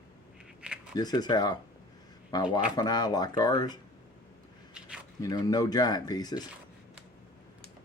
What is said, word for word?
This is how my wife and I like ours. You know, no giant pieces.